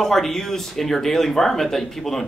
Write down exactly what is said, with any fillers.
hard to use in your daily environment that people don't